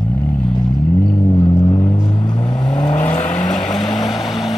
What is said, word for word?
(no speech)